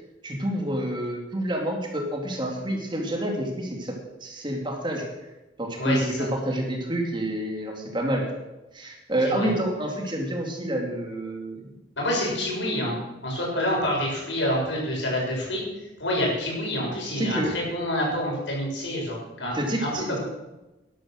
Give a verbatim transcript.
Tu t'ouvres, heu, tu ouvres la mangue, tu peux en plus, c'est un fruit, ce que j'aime bien avec les fruits, c'est que ça c'est le partage. Genre tu Ouais, peux c'est tu peux ça. partager des trucs et alors c'est pas mal, tu vois? Heu, C'est ah oui, vrai. attends, un fruit que j'aime bien aussi là, le Bah, moi, c'est le kiwi, hein. En soi, tout à l'heure, on parle des fruits, heu, un peu de salade de fruits. Pour moi, il y a le kiwi, en plus, Tu il sais a un que très bon apport en vitamine C, genre, un tu sais un peu que comme